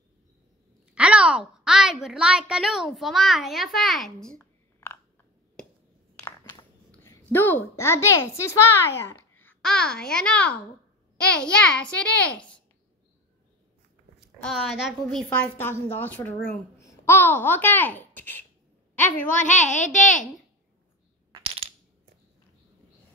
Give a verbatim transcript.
Hello, I would like a room for my friends. Dude, this is fire. I know. Eh, yes, it is. Uh, that will be five thousand dollars for the room. Oh, okay. Everyone head in.